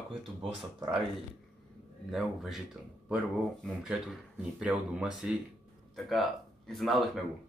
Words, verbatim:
което босът прави, не е уважително. Първо, момчето ни приел дома си, така, изненадахме го.